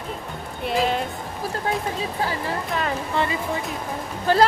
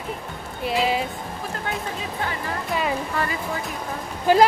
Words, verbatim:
Yes. Punta tayo sa gate sa ano? Saan? Harry Fort dito. Hala!